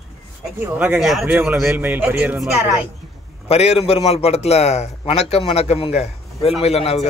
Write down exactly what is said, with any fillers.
வணக்கங்க. புளியங்குளம் வேல்மயில் பரியேறும் பரியேறும் பெருமாள் படத்துல வணக்கம் வணக்கமுங்க வேல்மயில் அண்ணாவுக்கு